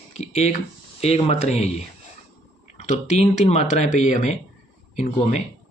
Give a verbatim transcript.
कि एक एक मात्राएं हैं ये, तो तीन तीन मात्राएं पे ये हमें इनको हमें